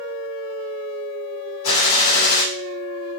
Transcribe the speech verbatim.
(no speech)